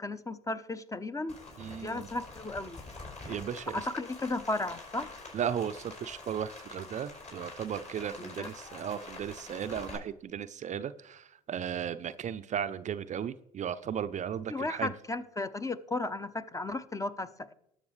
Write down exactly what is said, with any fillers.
كان اسمه ستار فيش تقريبا، مم. بيعمل سمك حلو قوي. يا باشا اس- اعتقد ليه كذا فرع صح؟ لا، هو الصرف فيش فرع واحد في الغردقة، يعتبر كده في ميدان الس... اه في ميدان السائلة أو ناحية ميدان السائلة. آه مكان فعلا جامد قوي، يعتبر بيعرض في لك الحاجة. واحد كان في طريق القرى، انا فاكره انا رحت اللي هو بتاع السقا.